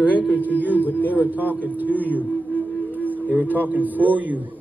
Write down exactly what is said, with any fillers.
Directly to you, but they were talking to you. They were talking for you.